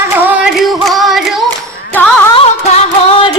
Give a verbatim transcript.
হরু হরু টাকা হরু